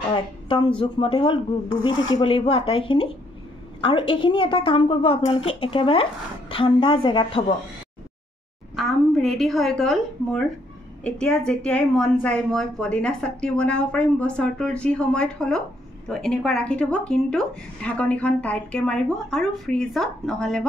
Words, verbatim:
একদম জোখমতে হল ডুবি থাকিব লাগিব আটাইখিনি আৰু এইখিনি এটা কাম কৰিব আপোনালোকে একেবাৰে ঠাণ্ডা জায়গাত থব আম ৰেডি হৈ গল মোৰ এতিয়া যেতিয়াই মন যায় মই পদিনা চাটনি বনাব পাৰিম বছৰটোৰ যি সময়ত হলো তো এনেকুৱা ৰাখি থব কিন্তু ঢাকনিখন টাইটকে মাৰিব আৰু ফ্ৰিজত নহলে